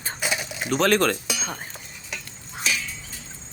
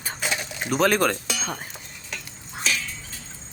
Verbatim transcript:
দুপালি কৰে? হয়।